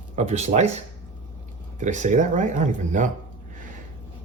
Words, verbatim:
of your slice. Did I say that right? I don't even know.